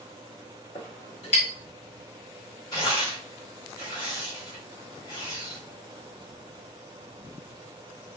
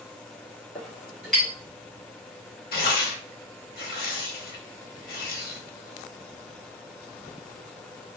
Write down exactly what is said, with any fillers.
(no speech)